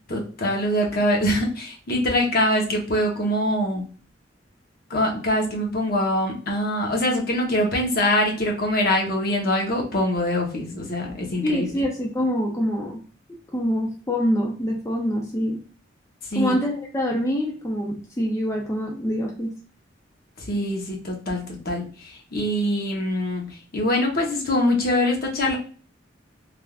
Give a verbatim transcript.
Total, o sea, cada vez, literal, cada vez que puedo, como, ca- cada vez que me pongo a, a- o sea, eso que no quiero pensar y quiero comer algo, viendo algo, pongo The Office, o sea, es Sí, sí, increíble. así como, como, como fondo, de fondo, así. Como Sí, antes de irte a dormir, como, sí, yo igual como The Office. sí, sí, total, total. Y, mm, y bueno, pues estuvo muy chévere esta charla.